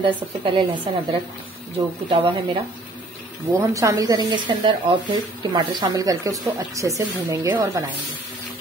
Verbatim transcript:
सबसे पहले लहसुन अदरक जो कुटा हुआ है मेरा वो हम शामिल करेंगे इसके अंदर और फिर टमाटर शामिल करके उसको अच्छे से भूनेंगे और बनाएंगे।